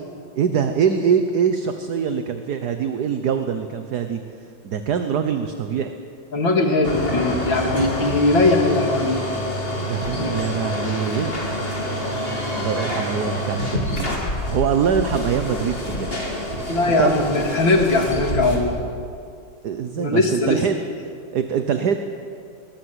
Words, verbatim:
ايه ده؟ ايه ايه ايه الشخصيه اللي كان فيها دي وايه الجوده اللي كان فيها دي؟ ده كان راجل مش طبيعي. كان راجل هادي يعني بيريح كده. هو الله يرحم ايام مدريد كلها. لا يا عم هنرجع هنرجع ازاي؟ انت لحقت انت لحقت